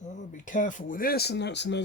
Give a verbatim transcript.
Oh, be careful with this, and that's another